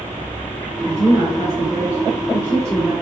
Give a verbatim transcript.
Do not pass the bridge. The key to